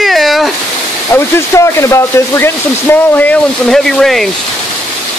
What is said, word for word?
Yeah, I was just talking about this. We're getting some small hail and some heavy rains.